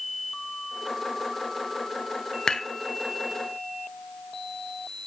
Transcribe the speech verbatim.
(no speech)